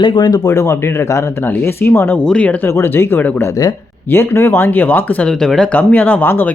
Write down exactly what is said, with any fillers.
நிலை குறைந்து போயிடும் அப்படின்ற காரணத்தினாலேயே சீமானை ஒரு இடத்துல கூட ஜெயிக்க விடக்கூடாது. ஏற்கனவே வாங்கிய வாக்கு சதவீதத்தை விட கம்மியாக தான் வாங்க